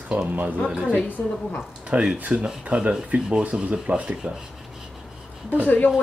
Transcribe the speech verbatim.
靠妈子的。看了医生都不好。他有吃呢？他的 feedball 是不是 plastic 的？不是用。